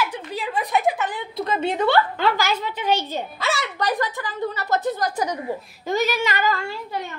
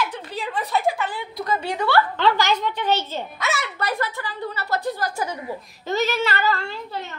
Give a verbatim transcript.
তুই বিয়ের বয়স হয়েছে তাহলে তোকে বিয়ে দেবো। আমার বাইশ বছর হয়েছে। আরে বাইশ বছর আমি দেবো না, পঁচিশ বছরে দেবো। তুমি যদি না আমি চলে